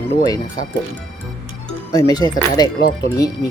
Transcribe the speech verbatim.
ด้วยนะครับผมเอ้ยไม่ใช่กระทะแดกลอกตัวนี้มี